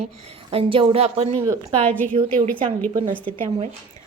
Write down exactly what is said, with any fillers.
आणि जेवढं आपण काळजी घेऊ तेवढी चांगली पण नसते. त्यामुळे